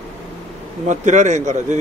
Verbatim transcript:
待ってられへんから出て